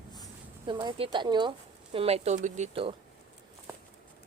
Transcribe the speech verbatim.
So makikita nyo, may tubig dito.